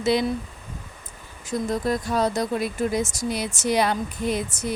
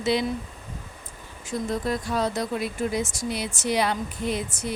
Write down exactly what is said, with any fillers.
দেন সুন্দর করে খাওয়া দাওয়া করে একটু রেস্ট নিয়েছি, আম খেয়েছি।